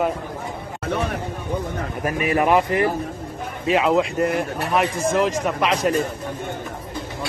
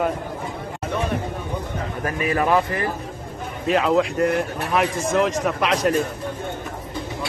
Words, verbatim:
هذا النيلة رافل بيعة وحدة نهاية الزوج ثلاثة عشر ألف.